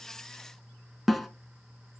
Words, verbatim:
(no speech)